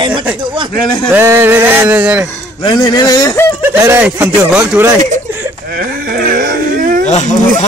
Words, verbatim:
Em mất tự quá. Đây đây đây đây đây đây đây đây đây đây phần thưởng của các chú đây.